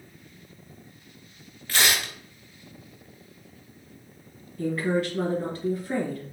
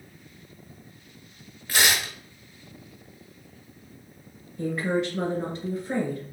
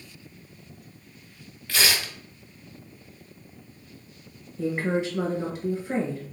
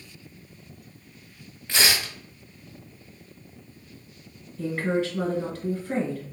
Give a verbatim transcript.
He encouraged Mother not to be afraid.